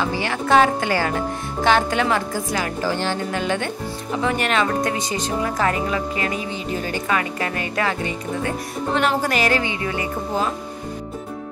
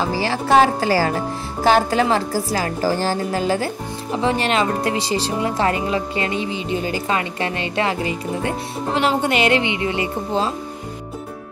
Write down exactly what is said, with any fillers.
ജാമിയ കാർത്തലയാണ്. കാർത്തല മർക്കസിലാണ് കേട്ടോ ഞാൻ ഇന്നുള്ളത്. അപ്പോൾ ഞാൻ അവിടുത്തെ വിശേഷങ്ങളും കാര്യങ്ങളൊക്കെയാണ് ഈ വീഡിയോയിലൂടെ കാണിക്കാനായിട്ട് ആഗ്രഹിക്കുന്നത്. അപ്പോൾ നമുക്ക് നേരെ വീഡിയോയിലേക്ക് പോവാം.